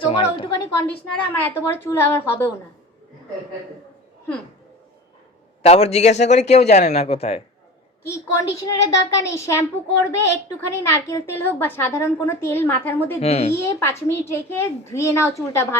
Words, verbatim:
তোমার ওইটুখানি কন্ডিশনারে আমার এত বড় চুল আমার হবেও না। হুম তারপর জিজ্ঞাসা করি কেউ জানে না কোথায় কি কন্ডিশনারের দরকার নেই, শ্যাম্পু করবে একটুখানি নারকেল তেল হোক বা সাধারণ কোনো তেল মাথার মধ্যে দিয়ে পাঁচ মিনিট রেখে ধুয়ে নাও চুলটা।